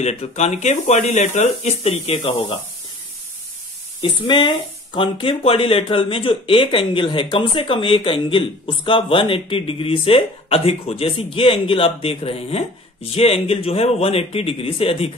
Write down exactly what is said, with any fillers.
Concave quadrilateral इस तरीके का होगा। इसमें कॉन्केव क्वाड्रिलेटरल में जो एक एंगल है, कम से कम एक एंगल उसका एक सौ अस्सी डिग्री से अधिक हो। जैसे ये एंगल आप देख रहे हैं, ये एंगल जो है वो एक सौ अस्सी डिग्री से अधिक